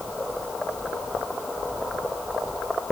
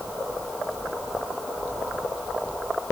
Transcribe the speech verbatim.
(no speech)